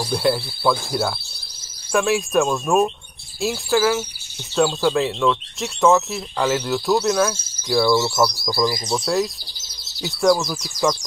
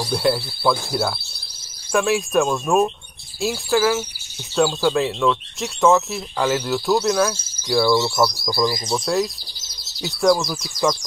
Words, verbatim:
B R, pode tirar. Também estamos no Instagram, estamos também no TikTok, além do YouTube, né? Que é o local que estou falando com vocês. Estamos no TikTok